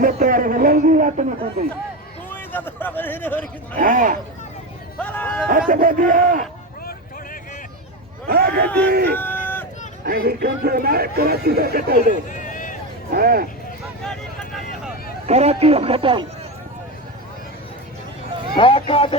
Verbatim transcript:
Motor veloci latno kondi. Tui da thora bene hor ki. Ha. Acha badiya. Ha gadi. Ai kanjo na Karachi se katal do. Ha. Karachi khatam. Ha ka